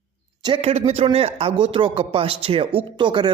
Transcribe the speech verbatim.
જે ખેડૂત મિત્રોને આગોતરો કપાસ છે ઉગતો કરેલો